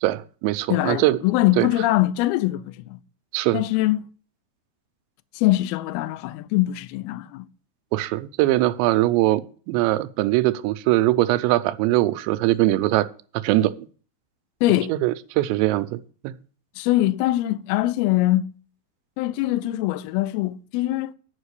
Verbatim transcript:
对，没错，对吧？那这如果你不对，知道，你真的就是不知道。但是，是现实生活当中好像并不是这样哈。不是这边的话，如果那本地的同事，如果他知道百分之五十，他就跟你说他他全懂，确对，实确实这样子。所以但是而且对，这个就是我觉得是其实